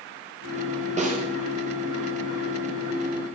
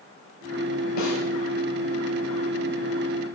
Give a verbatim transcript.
(no speech)